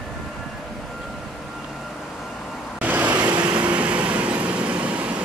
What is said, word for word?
(no speech)